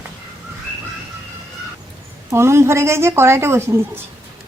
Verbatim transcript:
উনুন ধরে গেছে, কড়াইটা বসিয়ে দিচ্ছি।